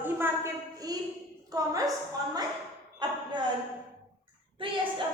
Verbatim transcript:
e-market, e-commerce on my uh, तो ये